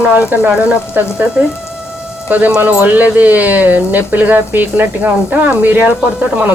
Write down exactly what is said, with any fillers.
నాలుక నడు నొప్పి తగ్గుతుంది. కొద్దిగా మనం ఒళ్ళేది నొప్పిలుగా పీకినట్టుగా ఉంటే ఆ మిరియాల పొడితో మనం